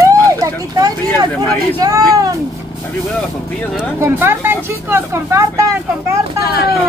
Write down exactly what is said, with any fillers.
Aquí estoy, mira, el puro millón. Están bien buenas las tortillas, ¿verdad? Compartan, chicos, compartan, compartan.